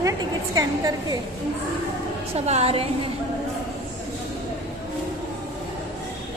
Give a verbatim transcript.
Ticket scan करके सब आ रहे हैं।